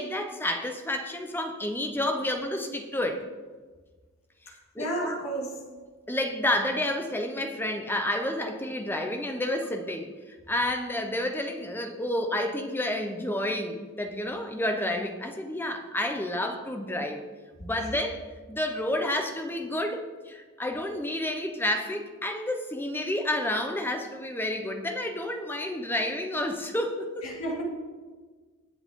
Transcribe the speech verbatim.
that satisfaction from any job, we are going to stick to it. Yeah, of course. Like the other day, I was telling my friend, I, I was actually driving and they were sitting. And uh, they were telling, uh, oh, I think you are enjoying that, you know, you are driving. I said, yeah, I love to drive. But then the road has to be good. I don't need any traffic and the scenery around has to be very good. Then I don't mind driving also.